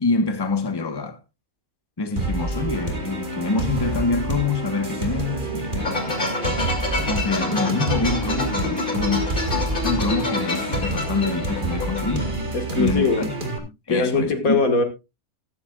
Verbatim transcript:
y empezamos a dialogar. Les dijimos, oye, eh, queremos intercambiar cromos, a ver qué tenéis. Entonces, bueno, yo cogí un cromo que, un, un cromo que es bastante difícil de conseguir. Exclusivo. Que es algún tipo de valor.